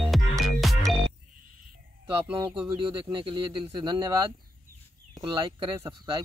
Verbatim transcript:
तो आप लोगों को वीडियो देखने के लिए दिल से धन्यवाद। को लाइक करें, सब्सक्राइब